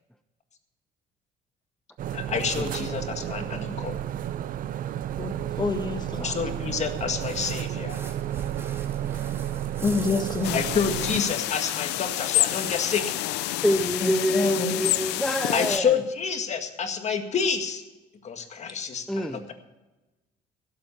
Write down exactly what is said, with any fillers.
I show Jesus as my anchor. Oh, yes. I show Jesus as my savior. Oh, yes. I show Jesus as my doctor so I don't get sick. I show Jesus as my peace because Christ is mm.